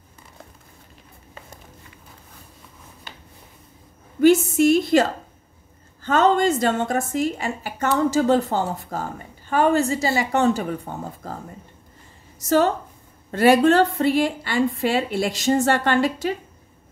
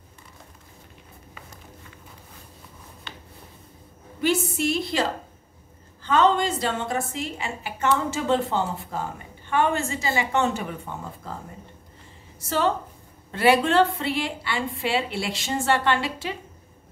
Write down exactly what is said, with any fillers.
We see here, how is democracy an accountable form of government? How is it an accountable form of government? So, regular, free and fair elections are conducted.